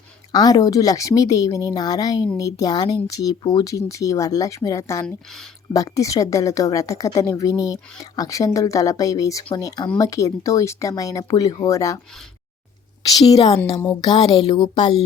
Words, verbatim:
ఆ రోజు లక్ష్మీదేవిని, నారాయణుని ధ్యానించి పూజించి వరలక్ష్మి వ్రతాన్ని భక్తి శ్రద్ధలతో వ్రతకథని విని అక్షంతలు తలపై వేసుకొని అమ్మకి ఎంతో ఇష్టమైన పులిహోర, క్షీరాన్నము, గారెలు, పళ్ళు